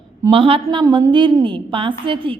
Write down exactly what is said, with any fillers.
મહાત્મા મંદિરની પાસેથી